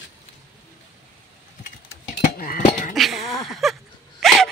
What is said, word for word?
Nah,